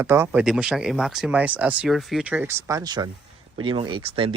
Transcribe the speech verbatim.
Ito, pwede mo siyang i-maximize as your future expansion. Pwede mong i-extend